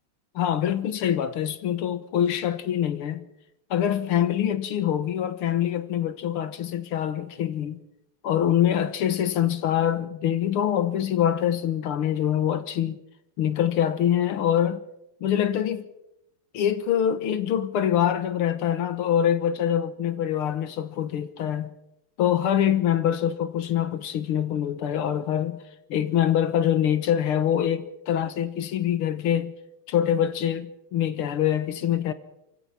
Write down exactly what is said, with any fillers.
हाँ, बिल्कुल सही बात है, इसमें तो कोई शक ही नहीं है। अगर फैमिली अच्छी होगी और फैमिली अपने बच्चों का अच्छे से ख्याल रखेगी और उनमें अच्छे से संस्कार देगी, तो ऑब्वियस सी बात है संतानें जो है वो अच्छी निकल के आती हैं। और मुझे लगता है कि एक एकजुट परिवार जब रहता है ना, तो और एक बच्चा जब अपने परिवार में सबको देखता है, तो हर एक मेंबर से उसको कुछ ना कुछ सीखने को मिलता है। और हर एक मेंबर का जो नेचर है वो एक तरह से किसी भी घर के छोटे बच्चे में कह लो या किसी में कह लो,